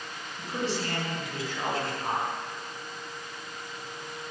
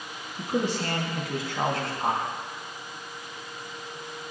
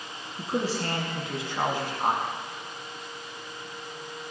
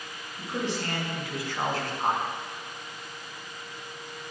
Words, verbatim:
He put his hand into his trousers pocket.